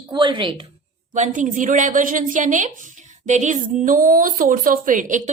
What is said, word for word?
Equal rate. One thing, zero divergence याने there is no source of field. एक तो